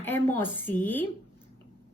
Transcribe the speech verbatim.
emosi